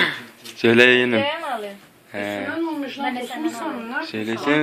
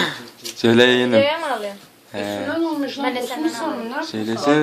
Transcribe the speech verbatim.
Söyle yeğenim. He. Söylesene.